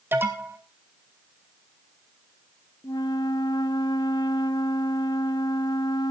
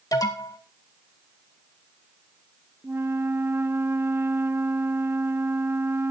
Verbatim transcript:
(no speech)